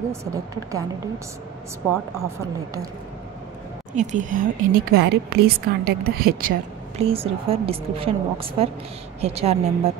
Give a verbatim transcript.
The selected candidates spot offer letter. If you have any query, please contact the H R. Please refer description box for H R number.